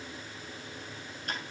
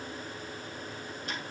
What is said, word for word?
(no speech)